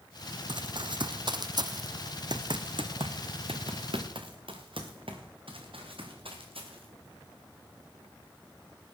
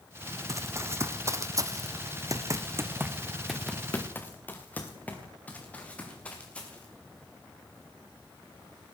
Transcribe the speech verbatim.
(no speech)